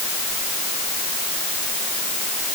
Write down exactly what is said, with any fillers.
(no speech)